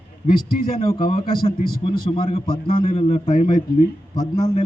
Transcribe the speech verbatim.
Vestige అనే ఒక అవకాశం తీసుకొని సుమారుగా పద్నాలుగు నెలల టైం అవుతుంది. పద్నాలుగు